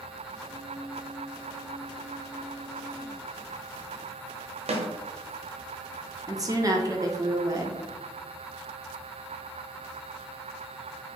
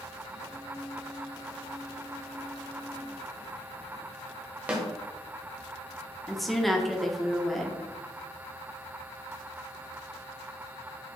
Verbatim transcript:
And soon after they flew away.